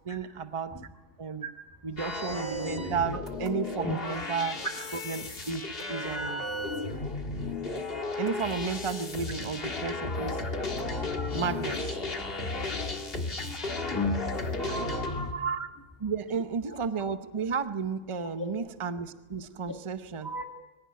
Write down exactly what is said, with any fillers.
Talking about um, reduction in mental, any form of mental problem is, is um, any form of mental disease or depression is madness. Yeah, in, in this company, what we have the uh, myth and mis- misconception.